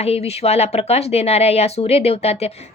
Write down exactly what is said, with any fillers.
विश्वाला प्रकाश देणाऱ्या या सूर्यदेवताच्या